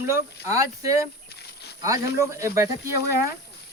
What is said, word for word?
हम लोग आज से आज हम लोग बैठक किए हुए हैं